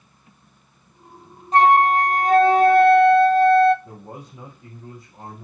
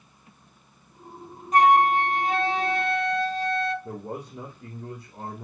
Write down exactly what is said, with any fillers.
There was no English army